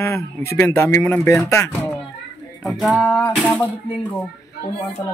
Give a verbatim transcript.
Ah, ibig sabihin, dami mo ng benta. Oo. Pagka Sabado at Linggo, punuan talaga.